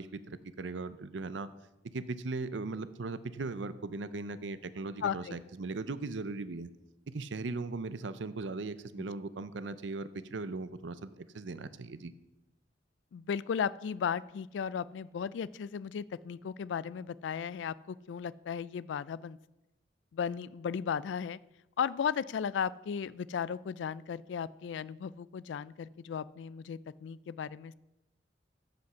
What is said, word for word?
देश भी तरक्की करेगा और जो है ना देखिए पिछले अ, मतलब थोड़ा-सा पिछड़े हुए वर्ग को भी ना कहीं न कहीं टेक्नोलॉजी का थोड़ा-सा वाक़ई। एक्सेस मिलेगा, जो कि ज़रूरी भी है। देखिए शहरी लोगों को मेरे हिसाब से उनको ज़्यादा ही एक्सेस मिला, उनको कम करना चाहिए और पिछड़े हुए लोगों को थोड़ा-सा एक्सेस देना चाहिए। जी। बिल्कुल, आपकी बात ठीक है और आपने बहुत ही अच्छे से मुझे तकनीकों के बारे में बताया है, आपको क्यों लगता है ये बाधा बन स बनी बड़ी बाधा है। और बहुत अच्छा लगा आपके विचारों को जान कर के, आपके अनुभवों को जान कर के, जो आपने मुझे तकनीक के बारे में